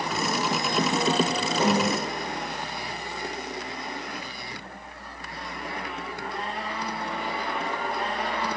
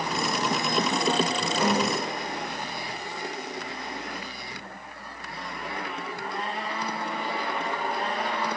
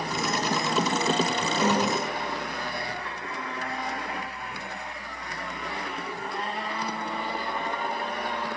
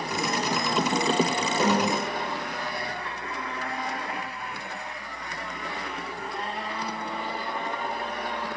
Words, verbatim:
(no speech)